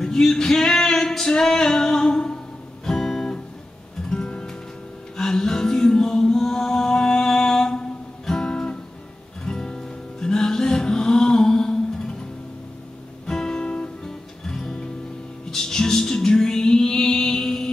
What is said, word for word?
You can't tell I love you more than I let on. It's just a dream.